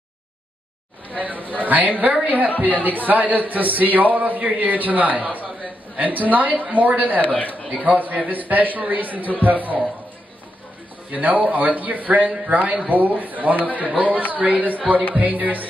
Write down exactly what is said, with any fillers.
I am very happy and excited to see all of you here tonight. And tonight more than ever, because we have a special reason to perform. You know, our dear friend Brian Wolf, one of the world's greatest body painters,